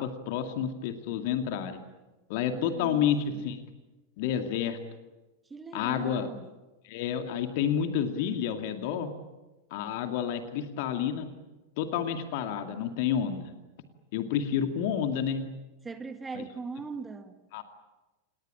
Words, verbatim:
as próximas pessoas entrarem. Lá é totalmente assim, deserto. Que legal. Água, é, aí tem muitas ilhas ao redor, a água lá é cristalina, totalmente parada, não tem onda. Eu prefiro com onda, né? Você prefere Mas, com onda?